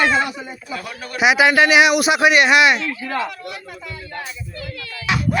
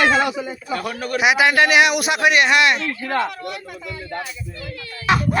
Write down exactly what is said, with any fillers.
হ্যাঁ টান টানি হ্যাঁ উষা করিয়ে হ্যাঁ